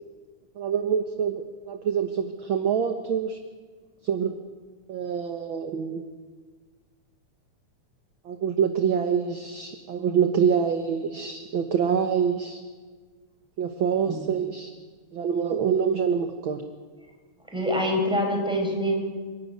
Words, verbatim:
falava muito sobre, por exemplo, sobre terremotos, sobre uh, alguns materiais, alguns materiais naturais, fósseis, já não, o nome já não me recordo. À entrada tens